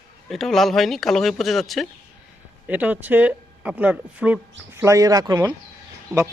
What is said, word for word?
এটাও লাল হয়নি, কালো হয়ে পচে যাচ্ছে। এটা হচ্ছে আপনার ফ্রুট ফ্লাইয়ের আক্রমণ বা